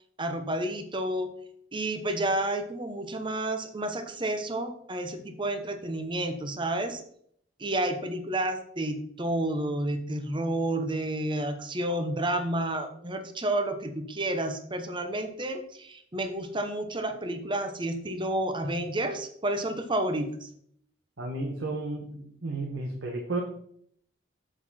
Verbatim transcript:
arropadito, y pues ya hay como mucha más, más acceso a ese tipo de entretenimiento, ¿sabes? Y hay películas de todo, de terror, de acción, drama, mejor dicho, lo que tú quieras. Personalmente, me gustan mucho las películas así estilo Avengers. ¿Cuáles son tus favoritas? A mí son mi- mis películas